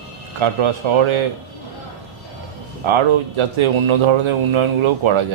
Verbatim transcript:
কাটোয়া শহরে আরও যাতে অন্য ধরনের উন্নয়নগুলোও করা যায়।